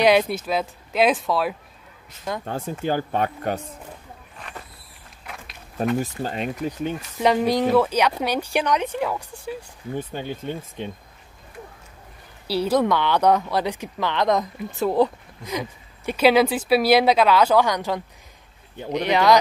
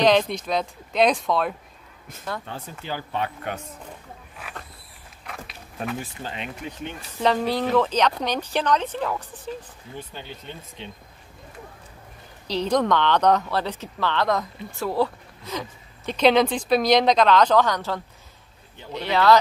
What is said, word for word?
Der ist nicht wert, der ist faul. Ja? Da sind die Alpakas. Dann müssten wir eigentlich links Flamingo, gehen. Erdmännchen, oh, die sind ja auch so süß. Wir müssen eigentlich links gehen. Edelmarder, oh, es gibt Marder im Zoo. Die können sich bei mir in der Garage auch anschauen. Ja, oder ja,